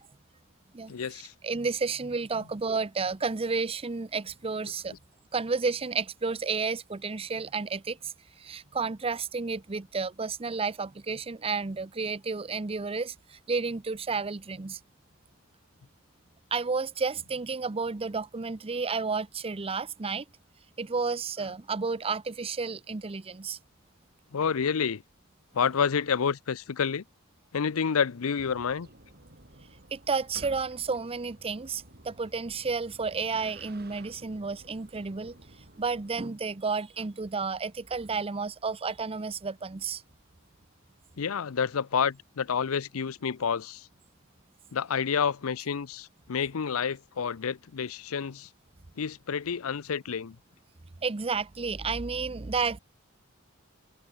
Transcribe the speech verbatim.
Yeah. Yes. In this session, we'll talk about uh, conservation explores conversation explores A I's potential and ethics, contrasting it with uh, personal life application and uh, creative endeavors leading to travel dreams. I was just thinking about the documentary I watched last night. It was uh, about artificial intelligence. Oh, really? What was it about specifically? Anything that blew your mind? It touched on so many things. The potential for A I in medicine was incredible, but then they got into the ethical dilemmas of autonomous weapons. Yeah, that's the part that always gives me pause. The idea of machines making life or death decisions is pretty unsettling. Exactly. I mean, the